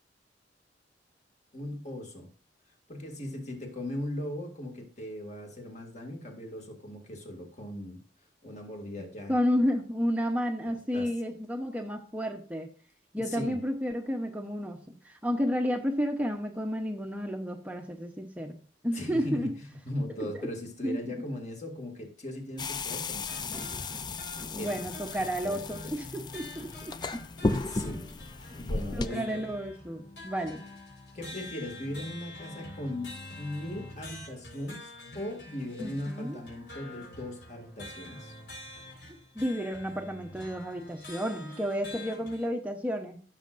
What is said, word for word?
Un oso. Porque si, se- si te come un lobo, como que te va a hacer más daño. En cambio, el oso, como que solo con una mordida Con ya una, una mano así, estás. es como que más fuerte. Yo también Sí, prefiero que me coma un oso. Aunque en realidad prefiero que no me coma ninguno de los dos, para serte sincero. sí, como todos. Pero si estuviera ya como en eso, como que sí o sí tienes que escoger como que Bueno, ese. tocará el oso. Sí. Bueno, voy Tocará el yo. oso. Vale. ¿Qué prefieres? ¿Vivir en una casa con mil habitaciones o vivir en un Ujú. apartamento de dos habitaciones? Vivir en un apartamento de dos habitaciones. ¿Qué voy a hacer yo con mil habitaciones?